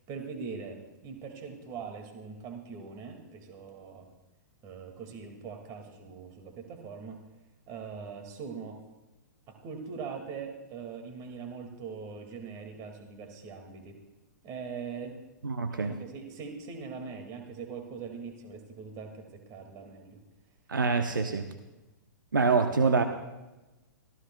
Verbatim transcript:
per vedere in percentuale su un campione, preso eh, così un po' a caso su, sulla piattaforma, eh, sono acculturate eh, in maniera molto generica su diversi ambiti. Eh, Ok. diciamo che sei, sei- sei nella media, anche se qualcosa all'inizio avresti potuto anche azzeccarla meglio. Eh sì, sì. Beh, ottimo, dai.